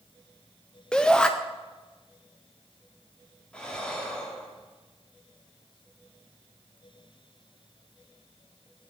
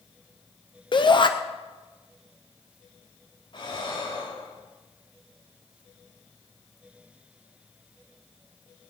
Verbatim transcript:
(no speech)